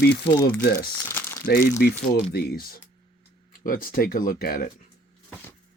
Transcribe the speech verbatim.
be full of this. They'd be full of these. Let's take a look at it.